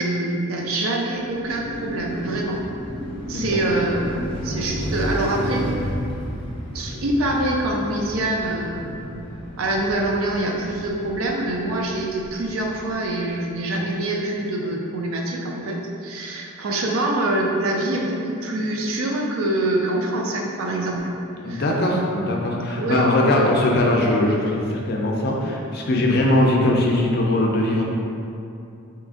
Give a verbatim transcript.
t'as jamais aucun problème, vraiment. C'est euh, juste. Alors après, il paraît qu'en Louisiane, à la Nouvelle-Orléans, il y a plus de problèmes. Mais moi, j'ai été plusieurs fois et je n'ai jamais rien vu de problématique en fait. Franchement, euh, la vie est beaucoup plus sûre qu'en France, hein, par exemple. D'accord, d'accord. Oui. Ben, regarde, dans ce cas-là, je, je ferai certainement ça, puisque j'ai vraiment envie, comme je t'ai dit, de, de vivre